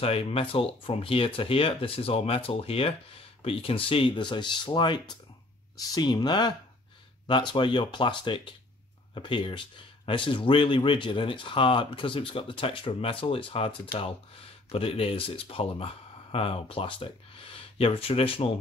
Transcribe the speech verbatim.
say metal from here to here. This is all metal here, but you can see there's a slight seam there. That's where your plastic appears. Now, this is really rigid and it's hard because it's got the texture of metal. It's hard to tell, but it is. It's polymer, oh, plastic. Yeah, with traditional